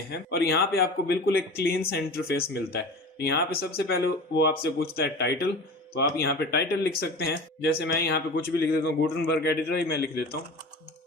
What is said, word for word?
हैं और यहाँ पे आपको बिल्कुल एक क्लीन सा इंटरफेस मिलता है। यहाँ पे सबसे पहले वो आपसे पूछता है टाइटल, तो आप यहाँ पे टाइटल लिख सकते हैं। जैसे मैं यहाँ पे कुछ भी लिख देता हूँ, गुटनबर्ग एडिटर ही मैं लिख देता हूँ।